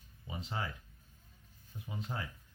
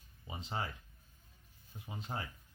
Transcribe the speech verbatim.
one side. Just one side.